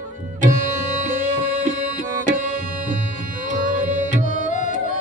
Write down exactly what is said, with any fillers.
(no speech)